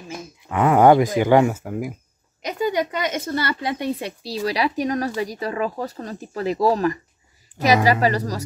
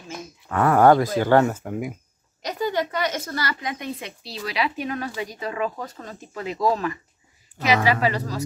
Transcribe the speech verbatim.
Ah, aves y ranas también. Esta de acá es una planta insectívora, tiene unos vellitos rojos con un tipo de goma que ah. atrapa a los mosquitos.